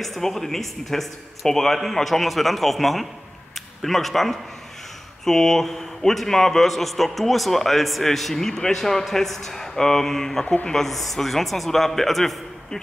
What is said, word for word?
nächste Woche den nächsten Test vorbereiten. Mal schauen, was wir dann drauf machen. Bin mal gespannt. So Ultima versus Doc Duo so als äh, Chemiebrecher-Test. Ähm, mal gucken, was, es, was ich sonst noch so da habe. Also